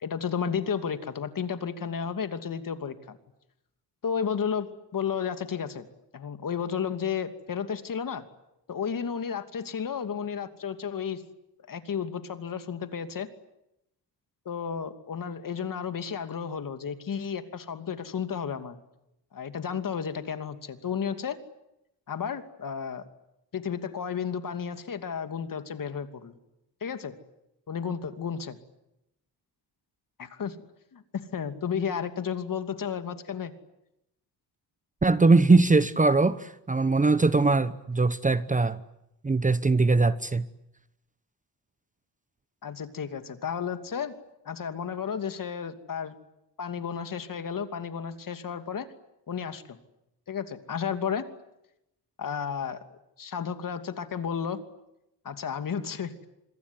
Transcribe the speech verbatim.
এটা হচ্ছে তোমার দ্বিতীয় পরীক্ষা, তোমার তিনটা পরীক্ষা নেওয়া হবে, এটা হচ্ছে দ্বিতীয় পরীক্ষা। তো ওই ভদ্রলোক বললো যে আচ্ছা ঠিক আছে। এখন ওই ভদ্রলোক যে ফেরত এসেছিল না, তো ওই দিন উনি রাত্রে ছিল এবং উনি রাত্রে হচ্ছে ওই একই উদ্ভট শব্দটা শুনতে পেয়েছে। তো ওনার এই জন্য আরো বেশি আগ্রহ হলো যে কি একটা শব্দ, এটা শুনতে হবে আমার, আহ, এটা জানতে হবে যে এটা কেন হচ্ছে। তো উনি হচ্ছে আবার আহ পৃথিবীতে কয় বিন্দু পানি আছে এটা গুনতে হচ্ছে বের হয়ে পড়লো। ঠিক আছে, উনি গুনতে গুনছে। এখন তুমি কি আরেকটা জোকস বলতে চাও এর মাঝখানে? হ্যাঁ, তুমি শেষ করো। আমার মনে হচ্ছে তোমার জোকসটা একটা ইন্টারেস্টিং দিকে যাচ্ছে। আচ্ছা ঠিক আছে, তাহলে হচ্ছে আচ্ছা মনে করো যে সে তার পানি গোনা শেষ হয়ে গেল, পানি গোনা শেষ হওয়ার পরে উনি আসলো। ঠিক আছে, আসার পরে আহ সাধকরা হচ্ছে তাকে বলল আচ্ছা আমি হচ্ছে